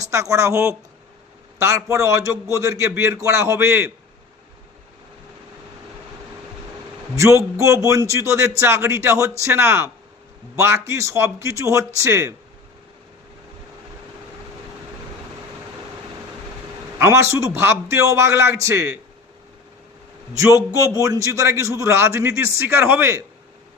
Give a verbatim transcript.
ব্যবস্থা করা হোক, তারপরে অযোগ্যদেরকে বের করা হবে। যোগ্য বঞ্চিতদের চাকরিটা হচ্ছে না, বাকি সব কিছু হচ্ছে। আমার শুধু ভাবতে অবাক লাগছে, যোগ্য বঞ্চিতরা কি শুধু রাজনীতির শিকার হবে?